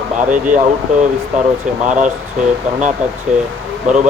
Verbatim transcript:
બારે જે આઉટ વિસ્તારો છે, મહારાષ્ટ્ર છે, કર્ણાટક છે, બરોબર,